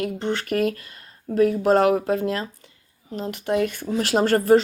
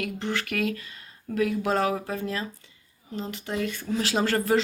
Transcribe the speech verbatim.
ich brzuszki by ich bolały pewnie. No tutaj myślę, że wyrzucę